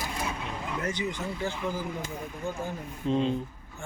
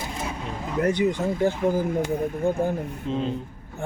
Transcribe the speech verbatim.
Guys, you sang test for them, but I don't know.